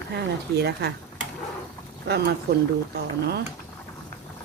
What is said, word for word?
ห้านาทีแล้วค่ะก็มาคนดูต่อเนาะ